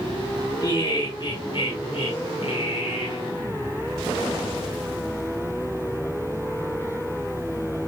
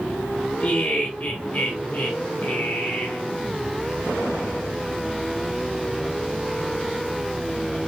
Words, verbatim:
(no speech)